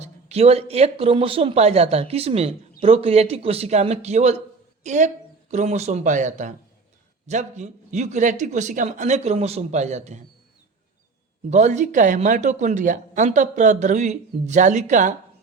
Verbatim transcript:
केवल एक क्रोमोसोम पाया जाता है। किस में? प्रोकैरियोटिक कोशिका में केवल एक क्रोमोसोम पाया जाता है, जबकि यूकैरियोटिक कोशिका में अनेक क्रोमोसोम पाए जाते हैं। गोल्गी का है माइटोकॉन्ड्रिया अंतःप्रद्रवी जालिका